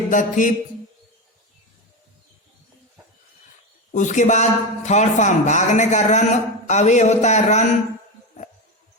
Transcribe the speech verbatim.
the थिप, उसके बाद third form भागने का रन अवे होता है रन,